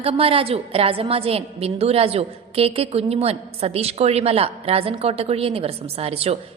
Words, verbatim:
Thankamma Raju, Rajamma Jayan, Bindu Raju, K K Kunjumon, Satheesh Kozhimala, Rajan Kottakuzhi എന്നിവർ സംസാരിച്ചു.